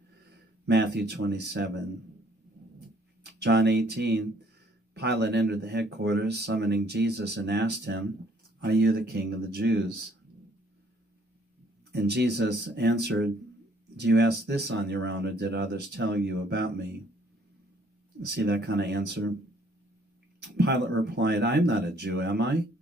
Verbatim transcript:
Matthew twenty-seven. John eighteen. Pilate entered the headquarters, summoning Jesus, and asked him, "Are you the king of the Jews?" And Jesus answered, "Do you ask this on your own, or did others tell you about me?" See that kind of answer? Pilate replied, "I am not a Jew, am I?